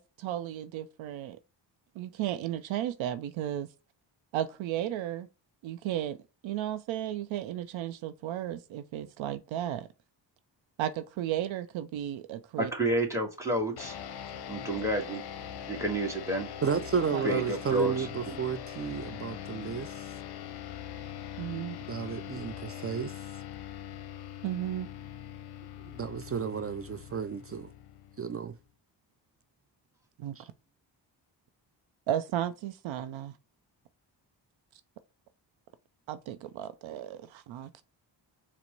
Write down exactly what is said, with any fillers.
totally a different, you can't interchange that because a creator, you can't, you know what I'm saying? You can't interchange those words if it's like that. Like a creator could be a creator. A creator of clothes. You can use it then. But that's what I, I was telling you before, T, about the list. Mm-hmm. About it being precise. Mm-hmm. That was sort of what I was referring to, you know. Okay. Asante Sana. I'll think about that. Okay.